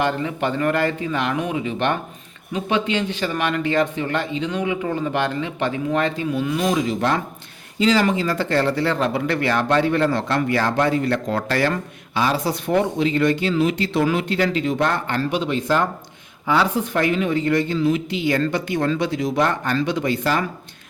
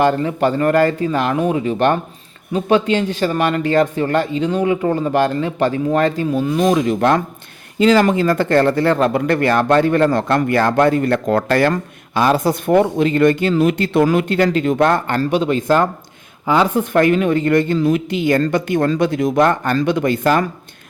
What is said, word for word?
ബാരലിന് പതിനോരായിരത്തി നാനൂറ് രൂപ. മുപ്പത്തിയഞ്ച് ശതമാനം ഡി ആർ സി ഉള്ള ഇരുന്നൂറ് ലിറ്റർ ഉള്ള ബാരലിന് പതിമൂവായിരത്തി മുന്നൂറ് രൂപ. ഇനി നമുക്ക് ഇന്നത്തെ കേരളത്തിലെ റബ്ബറിൻ്റെ വ്യാപാരി വില നോക്കാം. വ്യാപാരി വില Kottayam R S S four ഒരു കിലോയ്ക്ക് നൂറ്റി തൊണ്ണൂറ്റി രണ്ട് രൂപ അൻപത് പൈസ. ആർ എസ് എസ് ഫൈവിന് ഒരു കിലോയ്ക്ക് നൂറ്റി എൺപത്തി ഒൻപത് രൂപ അൻപത് പൈസ.